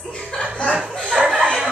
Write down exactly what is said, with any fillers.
Perfume.